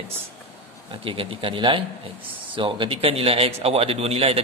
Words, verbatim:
X. Okey, gantikan nilai X. So, gantikan nilai X. Awak ada dua nilai tadi.